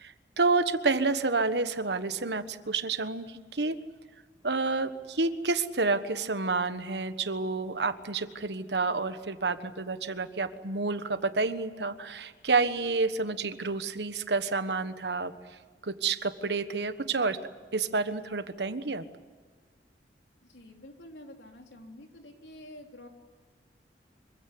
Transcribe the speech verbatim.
तो जो पहला सवाल है, इस हवाले से मैं आपसे पूछना चाहूँगी कि अ, ये किस तरह के सामान हैं जो आपने जब खरीदा और फिर बाद में पता चला कि आपको मोल का पता ही नहीं था? क्या ये समझिए ग्रोसरीज़ का सामान था, कुछ कपड़े थे या कुछ और था? इस बारे में थोड़ा बताएँगी आप? जी, बिल्कुल मैं बताना चाहूँगी। तो देखिए ग्रो